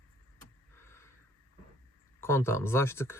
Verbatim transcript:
Kontağımızı açtık.